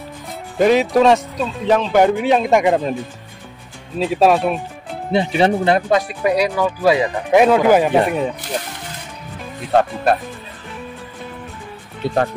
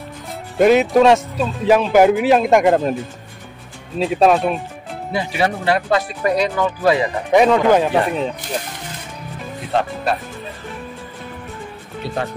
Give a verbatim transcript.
Dari tunas yang baru ini yang kita garap nanti. Ini kita langsung nah dengan menggunakan plastik P E nol dua ya Kak. P E nol dua ya plastiknya ya. ya. Kita buka. Kita